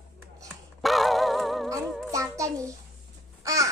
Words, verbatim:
Anh chào cái gì? À.